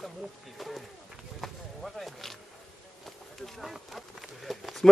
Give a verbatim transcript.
Уважаемые.